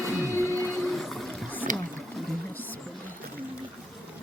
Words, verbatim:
Слава тобі, Господи.